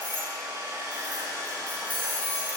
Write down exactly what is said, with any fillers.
(no speech)